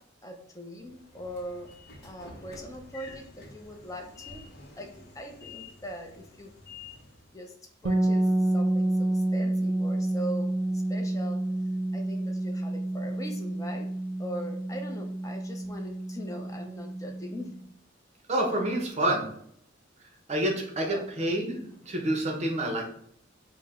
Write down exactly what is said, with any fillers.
a dream or a personal project that you would like to? Like, I think that if you just purchase something so expensive or so special, I think that you have it for a reason, right? Or I don't know. I just wanted to know. I'm not judging. Oh, for me, it's fun. I get to, I get Okay. paid to do something I like.